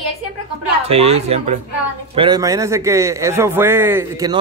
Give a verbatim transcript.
Y él siempre compraba. Sí, siempre. Pero imagínense que eso fue que no